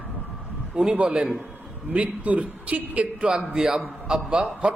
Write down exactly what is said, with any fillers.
উনি বলেন মৃত্যুর ঠিক একটু আগ দিয়ে আব্বা